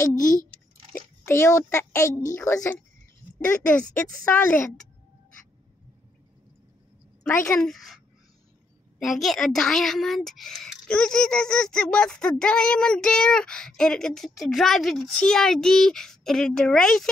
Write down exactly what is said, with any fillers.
eggy. Toyota eggy. Look at this. It's solid. I can I get a diamond. You see, this is the, what's the diamond there? It, it's the drive with the T R D. It is the racing.